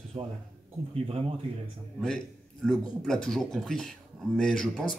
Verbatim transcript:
Ce soir, elle a compris, vraiment intégré ça. Mais le groupe l'a toujours compris. Mais je pense